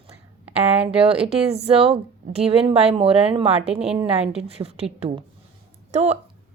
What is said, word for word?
and uh, it is uh, given by Moran and Martin in nineteen fifty-two. तो